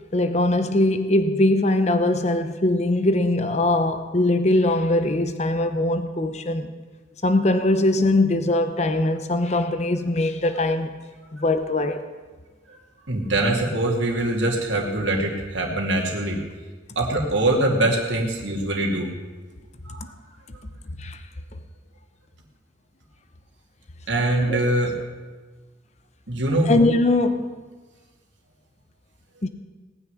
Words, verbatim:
Like honestly, if we find ourselves lingering a little longer each time, I won't question. Some conversation deserve time, and some companies make the time worthwhile. Then I suppose we will just have to let it happen naturally. After all the best things usually do. And uh, you know, And you know,